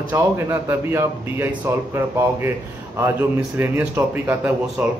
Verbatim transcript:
चाहोगे ना तभी आप डी आई सॉल्व कर पाओगे। जो मिसलेनियस टॉपिक आता है वो सॉल्व